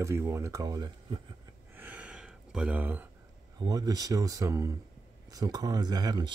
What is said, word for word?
whatever you want to call it. But uh, I wanted to show some some cars I haven't